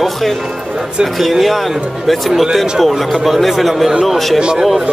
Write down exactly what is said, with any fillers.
אוכל קריניאן בעצם נותן פה לקברנה ולמרלו שהם הרוב